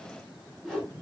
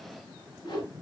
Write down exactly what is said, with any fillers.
(no speech)